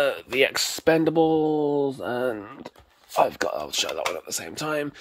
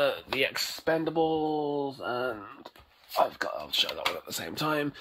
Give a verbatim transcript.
uh, The Expendables, and I've got, I'll show that one at the same time.